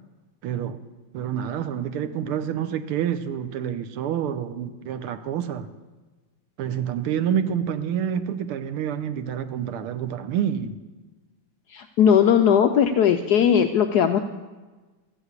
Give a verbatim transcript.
pero, pero nada, solamente quiere comprarse no sé qué, su televisor o qué otra cosa. Pues si están pidiendo mi compañía es porque también me van a invitar a comprar algo para mí. No, no, no, pero es que lo que vamos